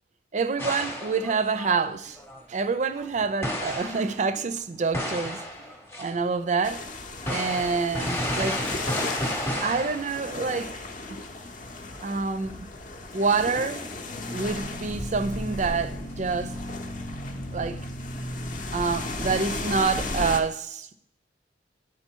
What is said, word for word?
Everyone would have a house. Everyone would have a, like access to doctors and all of that. And like I don't know, like um, water would be something that just like um, that is not as